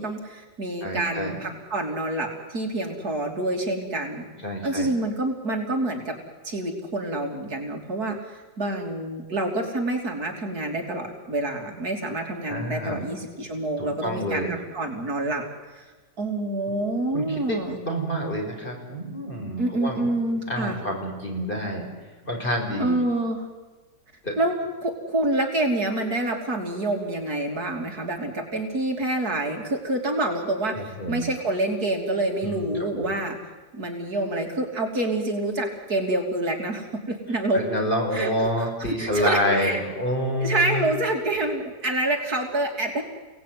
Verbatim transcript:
ต้องมีใการช่ๆพักผ่อนนอนหลับที่เพียงพอด้วยเช่นกันใเออจช่ๆริงๆมันก็มันก็เหมือนกับชีวิตคนเราเหมือนกันเนาะเพราะว่าบางเราก็ถ้าไม่สามารถทำงานได้ตลอดเวลาไม่สามารถทำงานได้ตลอดอายี่สิบสี่ชั่วโมงถูกเราก็ต้องมีการต้องเลยพักผ่อนนอนหลับอ๋อคุณคิดได้ถูกต้องมากเลยนะครับอืมอืเพราะว่ามันมๆๆค่ะอ้างความเป็นจริงได้ค่อนข้างดีเออ แต่แล้วคุคุณแล้วเกมเนี้ยมันได้รับความนิยมยังไงบ้างไหมคะแบบเหมือนกับเป็นที่แพร่หลายคือคือต้องบอกตรงๆว่าโอ้โฮไม่ใช่คนเล่นเกมก็เลยไม่รู้อืมครับผมว่ามันนิยมอะไรคือเอาเกมจริงๆรู้จักเกมเดียวคือ Ragnarok Ragnarok Ragnarok อ๋อตีทใช่ลายโอ้ใช่รู้จักเกมอันนั้นแหละ Counter Attack